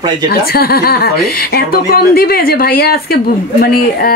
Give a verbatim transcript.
price যেটা এত কম দিবে যে ভাইয়া আজকে মানে